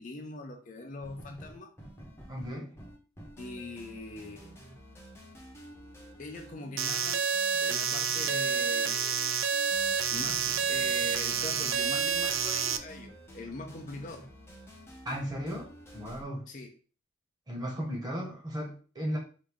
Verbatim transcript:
espiritismo, lo que ven los fantasmas. Uh-huh. Y ellos como que narran en la parte más, eh, el caso que más les marcó a ellos, el más complicado. ¿Ah, en serio? Wow. Sí. ¿El más complicado? O sea, en la